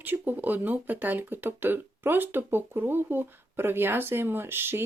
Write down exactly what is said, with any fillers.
в одну петельку, тобто просто по кругу пров'язуємо шість